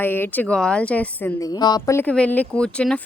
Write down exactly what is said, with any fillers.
ఏడ్చి గోల చేస్తుంది. లోపలికి వెళ్ళి కూర్చున్న